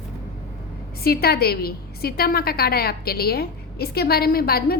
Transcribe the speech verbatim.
सीता देवी, सीता माँ का कार्ड है आपके लिए। इसके बारे में बाद में